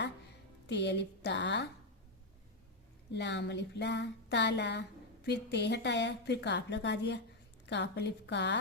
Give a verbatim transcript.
ते अलिफ ता, लाम अलिफ ला, ताला, फिर ते हटाया, फिर काफ लगा दिया, काफ अलिफ का,